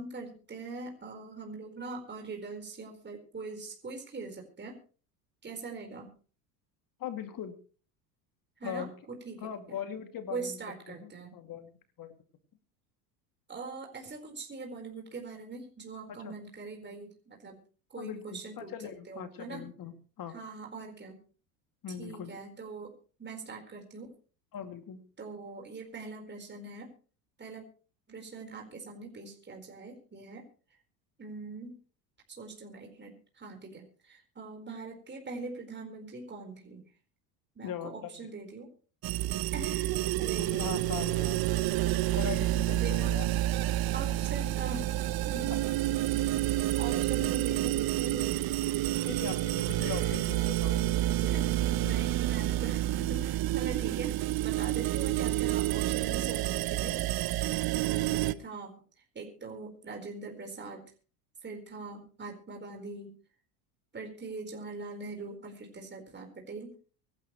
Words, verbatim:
करते हैं अ, हम लोग ना रिडल्स या फिर क्विज क्विज खेल सकते हैं। कैसा रहेगा? हाँ बिल्कुल। है ना, हाँ वो ठीक है हाँ, ठीक है। बॉलीवुड के बारे क्विज में स्टार्ट करते हैं। करते हैं। हाँ बॉलीवुड के बारे में करते हैं। अ, ऐसा कुछ नहीं है बॉलीवुड के बारे में, जो आपका अच्छा। मन करे भाई, मतलब हाँ कोई भी बिल्कुल, क्वेश्चन हाँ पूछ चलेगा, सकते हो, हाँ है ना। चलेगा, हाँ। हाँ। हाँ हाँ, और क्या। हम्म, ठीक बिल्कुल। है, तो मैं स्टार्ट करती हूँ। हाँ बिल्कुल। तो ये पहला प्रश्न है। पहला प्रश्न आपके सामने पेश किया जाए, ये है। हम्म, सोचती हूँ मैं, एक मिनट। हाँ ठीक है। अ, भारत के पहले प्रधानमंत्री कौन थे? मैं आपको जवाहरलाल ऑप्शन नेहरू। देती हूँ। अरे जवाहरलाल नेहरू। मेरा ये बिना ऑप्शन का अच्छा। ऑप्शन तो देने देते नहीं। ठीक है, आप मुझे ऑप्शन दो, मैं बताऊँ। नहीं, मैंने तो चलो ठीक है, बता देती हूँ मैं क्या क्या ऑप्शन सोच रखे थे। ये था, एक तो राजेंद्र प्रसाद, फिर था महात्मा गांधी, फिर थे जवाहरलाल नेहरू, और फिर थे सरदार पटेल।